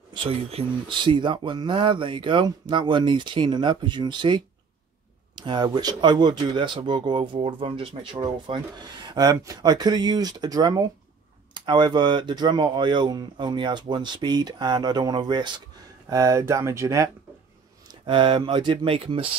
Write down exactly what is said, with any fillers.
So you can see that one there. There you go. That one needs cleaning up, as you can see. Uh, which I will do this. I will go over all of them, just make sure they're all fine. Um, I could have used a Dremel. However, the Dremel I own only has one speed, and I don't want to risk uh, damaging it. Um, I did make a mistake.